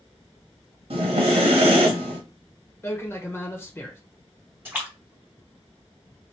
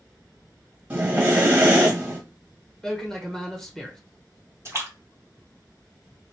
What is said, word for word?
Spoken like a man of spirit.